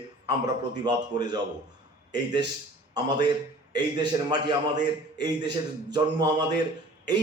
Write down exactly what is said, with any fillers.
আমরা প্রতিবাদ করে যাব। এই দেশ আমাদের, এই দেশের মাটি আমাদের, এই দেশের জন্ম আমাদের,